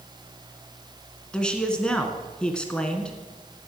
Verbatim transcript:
"There she is now," he exclaimed.